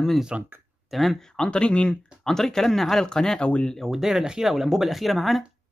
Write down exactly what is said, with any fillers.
ميني ترانك. تمام؟ عن طريق مين؟ عن طريق كلامنا على القناه او او الدايره الاخيره او الانبوبه الاخيره معانا